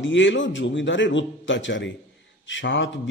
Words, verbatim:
দিয়ে এলো জমিদারের অত্যাচারে। সাত